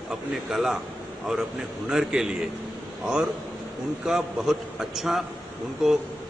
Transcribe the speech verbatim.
अपने कला और अपने हुनर के लिए, और उनका बहुत अच्छा उनको